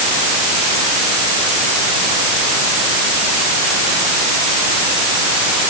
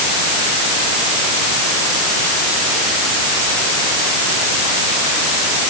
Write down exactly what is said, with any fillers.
(no speech)